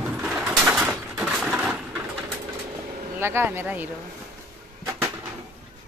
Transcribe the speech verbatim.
लगा है मेरा हीरो।